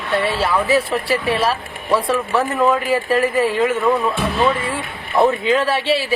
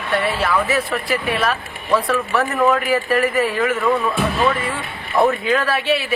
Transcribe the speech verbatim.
ಯಾವುದೇ ಸ್ವಚ್ಛತೆ ಇಲ್ಲ, ಒಂದ್ ಸ್ವಲ್ಪ ಬಂದು ನೋಡ್ರಿ ಅಂತ ಹೇಳಿದೆ ಹೇಳಿದ್ರು, ನೋಡಿದೀವಿ ಅವ್ರು ಹೇಳ್ದಾಗೆ ಇದೆ.